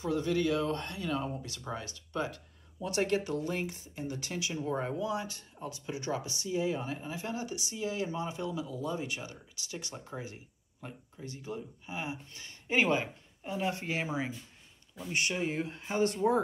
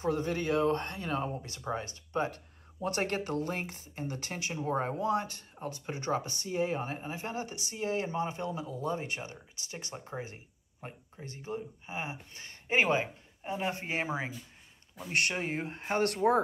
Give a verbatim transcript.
for the video, you know, I won't be surprised. But once I get the length and the tension where I want, I'll just put a drop of C A on it. And I found out that C A and monofilament love each other. It sticks like crazy, like crazy glue. Ah. Anyway, enough yammering. Let me show you how this works.